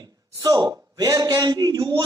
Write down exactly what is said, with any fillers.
So, where can we use